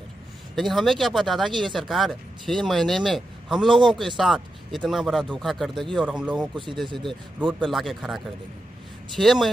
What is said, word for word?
लेकिन हमें क्या पता था कि ये सरकार छः महीने में हम लोगों के साथ इतना बड़ा धोखा कर देगी और हम लोगों को सीधे सीधे रोड पर ला के खड़ा कर देगी। छः महीने